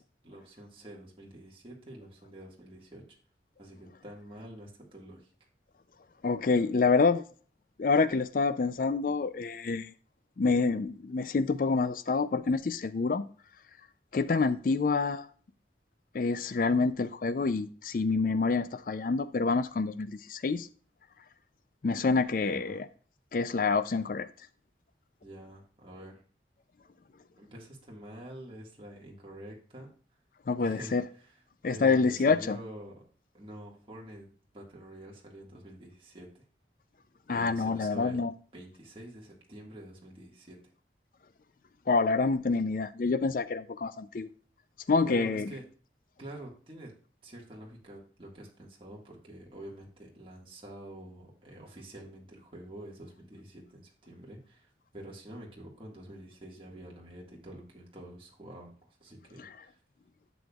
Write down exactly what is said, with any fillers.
la opción C dos mil diecisiete y la opción D dos mil dieciocho. Así que tan mal no está tu lógica. Ok, la verdad, ahora que lo estaba pensando, eh, me, me siento un poco más asustado porque no estoy seguro qué tan antigua es realmente el juego y si mi memoria me está fallando, pero vamos con dos mil dieciséis. Me suena que, que es la opción correcta. Ya, a ver. Empezaste mal, es la incorrecta. No puede ser. Esta del dieciocho. Salió- No, Fortnite Battle Royale salió en dos mil diecisiete. Ah, no, la Lanzó verdad el no. veintiséis de septiembre de dos mil diecisiete. Wow, la verdad no tenía ni idea. Yo, yo pensaba que era un poco más antiguo. Supongo Pero es que, que, claro, tiene cierta lógica lo que has pensado, porque obviamente lanzado eh, oficialmente el juego es dos mil diecisiete en septiembre, pero si no me equivoco, en dos mil dieciséis ya había la beta y todo lo que todos jugábamos, así que